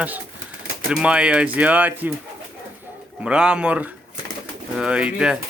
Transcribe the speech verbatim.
Тримає азіатів, мрамор, е, йде